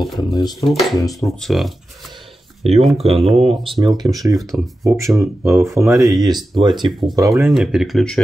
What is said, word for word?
Смотрим на инструкцию. Инструкция емкая, но с мелким шрифтом. В общем, в фонаре есть два типа управления. Переключатель